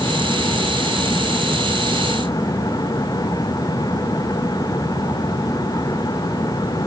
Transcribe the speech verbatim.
(no speech)